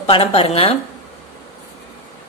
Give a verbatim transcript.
படம் பாருங்க.